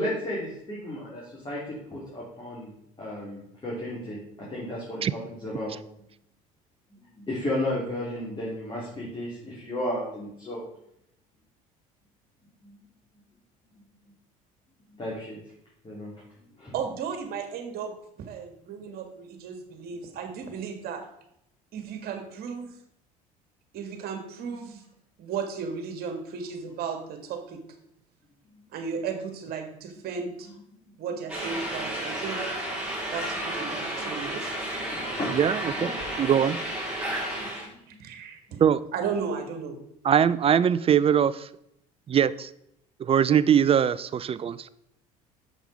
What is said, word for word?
let's say the stigma that society puts upon um, virginity. I think that's what the topic is about. If you're not a virgin, then you must be this. If you are, then so. Type shit, you know. Although you might end up uh, bringing up religious beliefs, I do believe that if you can prove, if you can prove what your religion preaches about the topic, and you're able to like defend what you're saying, that's pretty. Yeah. Okay. Go on. So I don't know. I don't know. I am. I am in favor of yes. Virginity is a social construct.